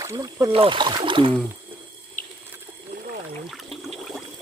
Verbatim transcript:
มันเพิ่นโลดอืม